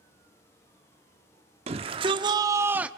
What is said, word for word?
Two more!